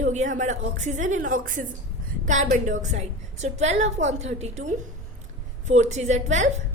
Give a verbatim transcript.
हो गया हमारा oxygen and oxygen carbon dioxide. So twelve upon thirty two, four three ज़ा ट्वेल्व,